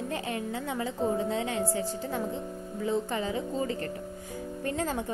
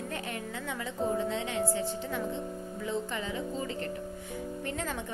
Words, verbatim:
ഇതിൻ്റെ എണ്ണം നമ്മൾ കൂടുന്നതിനനുസരിച്ചിട്ട് നമുക്ക് ബ്ലൂ കളർ കൂടി കിട്ടും. പിന്നെ നമുക്ക്